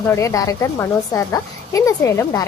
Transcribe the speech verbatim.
அதோடைய director Manoj sir தான் இந்த சீரியலும்